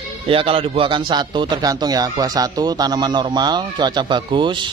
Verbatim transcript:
Ya kalau dibuahkan satu tergantung ya, buah satu tanaman normal, cuaca bagus.